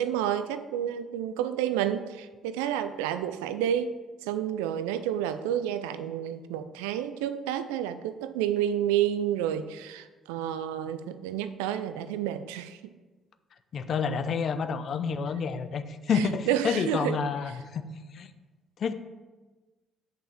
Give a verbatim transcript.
để mời các, ơ, công ty mình, thì thế là lại buộc phải đi. Xong rồi nói chung là cứ giai đoạn một tháng trước Tết á là cứ tất niên liên miên rồi, ờ, nhắc tới là đã thấy mệt rồi. Nhắc tới là đã thấy, a, bắt đầu ớn heo ớn gà rồi đấy. Thế thì còn, à, thế